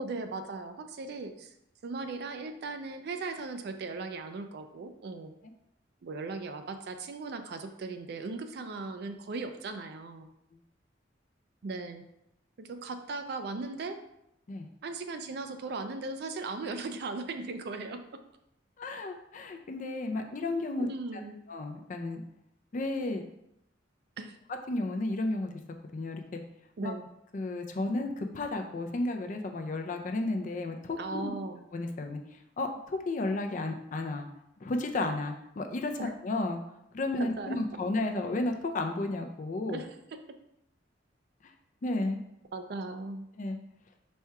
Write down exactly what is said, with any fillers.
어 네 맞아요. 확실히 주말이라 일단은 회사에서는 절대 연락이 안 올 거고 어 네. 뭐 연락이 와 봤자 친구나 가족들인데 응급 상황은 거의 없잖아요. 음. 네. 그래서 갔다가 왔는데 네. 한 시간 지나서 돌아왔는데도 사실 아무 연락이 안 와 있는 거예요. 근데 막 이런 경우도 음. 있잖아요. 그러니까는 왜 저 같은 경우는 이런 경우도 있었거든요. 이렇게 막 네. 그 저는 급하다고 생각을 해서 막 연락을 했는데 뭐 톡을 어. 보냈어요. 네. 어 톡이 연락이 안 안 와. 보지도 않아. 뭐 이러잖아요. 그러면은 맞아요. 또 전화해서 "왜 너 톡 안 보냐."고. 네. 맞아요. 예.